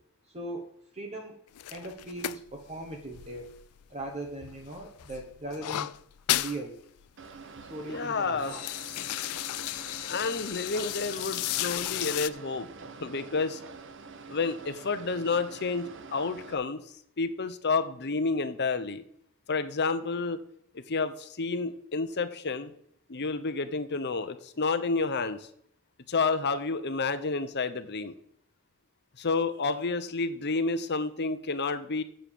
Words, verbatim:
So freedom kind of feels performative there rather than you know that rather than real. So what do you think on Yeah, that? and living there would slowly erase hope because when effort does not change outcomes, people stop dreaming entirely. For example, if you have seen Inception, you will be getting to know it's not in your hands, it's all how you imagine inside the dream. So obviously dream is something cannot be